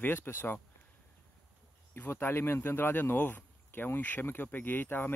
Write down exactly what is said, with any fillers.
vez, pessoal, e vou estar alimentando ela de novo, que é um enxame que eu peguei e tava